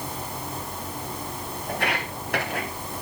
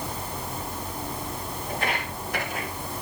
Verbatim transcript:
(no speech)